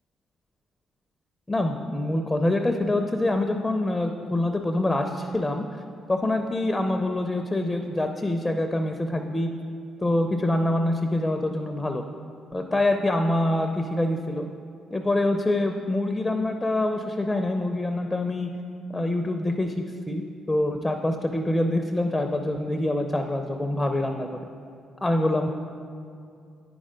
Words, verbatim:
না, মূল কথা যেটা সেটা হচ্ছে যে আমি যখন আ খুলনাতে প্রথম বার আসছিলাম, তখন আরকি আম্মা বলল যে হচ্ছে, "যেহেতু যাচ্ছিস একা, একা মেসে থাকবি, তো কিছু রান্না-বান্না শিখে যাওয়া তোর জন্য ভালো।" আ তাই আরকি আম্মা আরকি শিখাই দিচ্ছিল। এরপরে হচ্ছে মুরগি রান্নাটা অবশ্য শেখাই নাই। মুরগি রান্নাটা আমি আ ইউটিউব দেখেই শিখছি। তো চার পাঁচ টা টিউটোরিয়াল দেখছিলাম, চার পাঁচ জন দেখি আবার চার পাঁচ রকম ভাবে রান্না করে। আমি বললাম